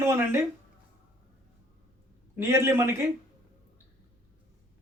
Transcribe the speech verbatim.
one అండి nearly మనకి